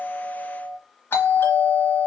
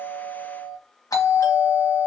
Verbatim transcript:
(no speech)